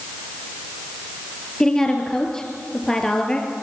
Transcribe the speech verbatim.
Getting out of a coach, replied Oliver.